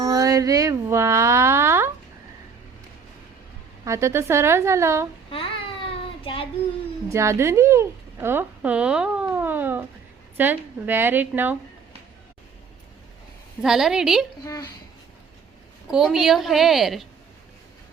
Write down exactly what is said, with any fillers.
अरे वा, आता तर सरळ झालं. जादू जादूनी. ओहो, चल वेअर इट नाउ. झालं रेडी. Kom your hair.